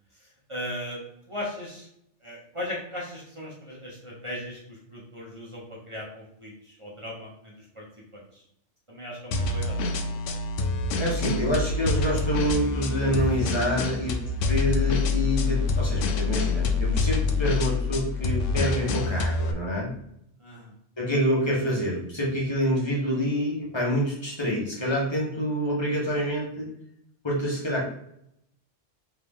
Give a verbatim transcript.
Ah, tu achas, ah, quais é que achas que são as, estra- as estratégias que os produtores usam para criar conflitos ou drama entre os participantes? Também acho que é uma realidade. É o seguinte, eu acho que eles gostam muito de analisar e de ver e de, ou seja, imagina, eu percebo que tu és uma pessoa que bebe pouca água, não é? Aham. Então o que é que eu quero fazer? Eu percebo que aquele indivíduo ali, pá, é muito distraído. Se calhar tento obrigatoriamente pôr-te, se calhar,